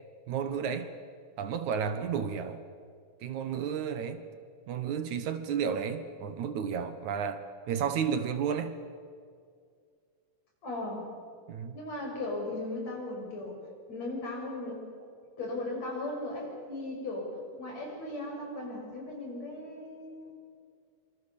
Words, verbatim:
ngôn ngữ đấy ở mức gọi là cũng đủ hiểu. Cái ngôn ngữ đấy, ngôn ngữ truy xuất dữ liệu đấy một mức đủ hiểu và là về sau xin được việc luôn đấy. Ờ, Ừ. nhưng mà kiểu ví dụ như ta muốn kiểu nâng cao nữa- kiểu ta muốn nâng cao hơn nữa ấy thì kiểu ngoài ét quy eo ta còn học thêm về những cái